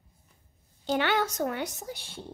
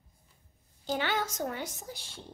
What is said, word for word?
And I also want a slushie.